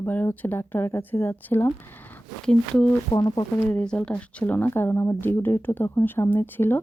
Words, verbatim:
এবারে হচ্ছে ডাক্তারের কাছে যাচ্ছিলাম, কিন্তু কোনো প্রকারের রেজাল্ট আসছিল না, কারণ আমার ডিউ ডেটও তখন সামনে ছিল।